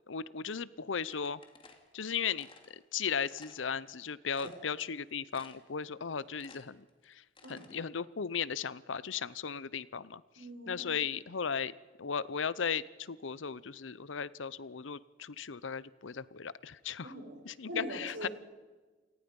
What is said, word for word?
我我就是不会说，就是因为你既来之则安之，就不要不要去一个地方，我不会说哦，就一直很很有很多负面的想法，就享受那个地方嘛。嗯、那所以后来我我要在出国的时候，我就是我大概知道说，我如果出去，我大概就不会再回来了，就应该很。